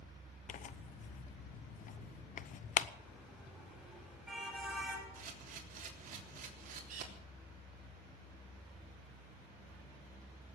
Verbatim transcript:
(no speech)